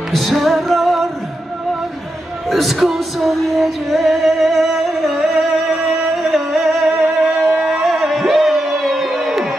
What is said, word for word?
Es error, es cosa de ayer.